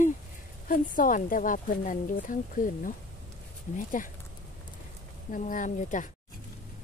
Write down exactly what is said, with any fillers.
เพิ่นสอนแต่ว่าเพิ่นนั่นอยู่ทั้งพื้นเนาะเห็นไหมจ้ะงามๆอยู่จ้ะ